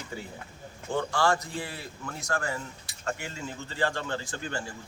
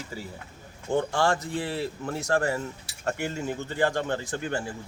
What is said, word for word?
है। और आज ये मनीषा बहन अकेली नहीं गुजरी, आज हमारी सभी बहनें गुजरी।